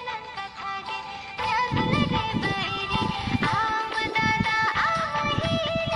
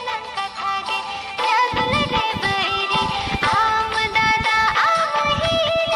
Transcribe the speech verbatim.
(no speech)